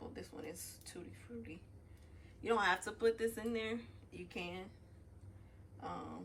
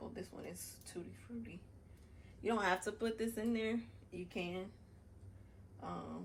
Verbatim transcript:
Well, this one is Tutti Frutti. You don't have to put this in there. You can. Um,